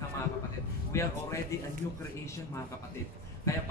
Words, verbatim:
Mga kapatid, we are already a new creation, mga kapatid. Kaya